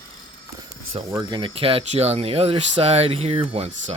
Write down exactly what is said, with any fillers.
So we're going to catch you on the other side here once